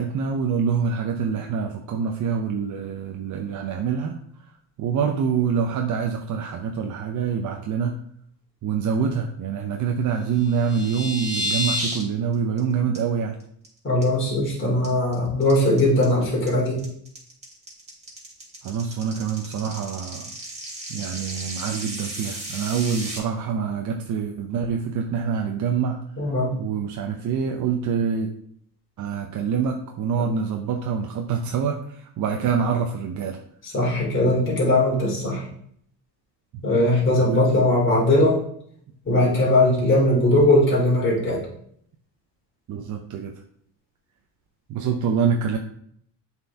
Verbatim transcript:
ونقول لهم الحاجات اللي احنا فكرنا فيها واللي هنعملها، وبرضو لو حد عايز يقترح حاجات ولا حاجة يبعت لنا ونزودها. يعني احنا كده كده عايزين نعمل يوم نتجمع فيه كلنا ويبقى يوم جامد قوي يعني. خلاص قشطة، أنا موافق جدا على الفكرة دي. خلاص، وانا كمان بصراحة يعني معاك جدا فيها. انا اول بصراحة ما جت في دماغي فكرة ان احنا هنتجمع آه، ومش عارف ايه، قلت اكلمك ونقعد نظبطها ونخطط سوا وبعد كده نعرف الرجالة. صح كده، أنت كده عملت الصح. آه، إحنا ظبطنا مع بعضنا، وبعد كده بقى نجمع الجروب ونكلم الرجالة. بالظبط كده. بسطت والله اني اتكلمت